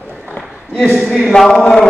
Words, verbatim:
이 스त्री 라오나라고